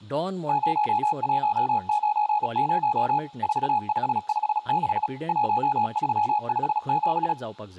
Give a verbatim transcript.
don Monte California almonds, Qualinut gourmet natural Vita mix आनी Happydent bubble गमाची म्हजी order खंय पावल्या जावपाक जाय